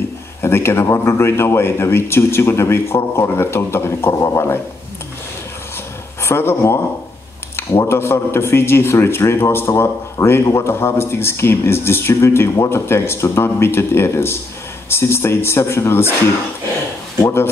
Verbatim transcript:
and they can have one no in a way, and we chew chew and we cork in the town in Corvalai. Furthermore, Water Authority of Fiji, through its rainwater harvesting scheme, is distributing water tanks to non-metered areas. Since the inception of the scheme, Water